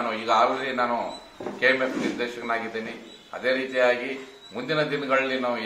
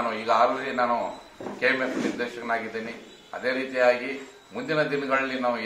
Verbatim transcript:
ಈಗ ಆಲ್ರೆಡಿ ನಾನು ಕೆಎಂಎಫ್ ನಿರ್ದೇಶಕನಾಗಿದ್ದೀನಿ. ಅದೇ ರೀತಿಯಾಗಿ ಮುಂದಿನ ದಿನಗಳಲ್ಲಿ ನಾವು